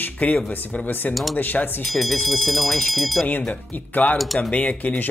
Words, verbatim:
inscreva-se para você não deixar de se inscrever se você não é inscrito ainda. E claro, também aquele